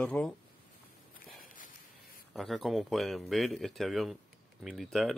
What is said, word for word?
Acá, como pueden ver, este avión militar